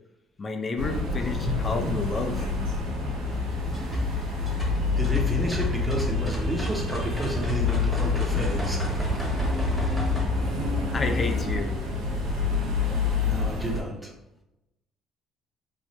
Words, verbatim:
My neighbor finished half the loaf. Did they finish it because it was delicious or because it didn't hurt the face? I hate you. No, you don't.